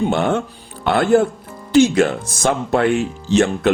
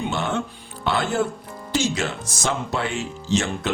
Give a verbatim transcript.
lima ayat tiga sampai yang ke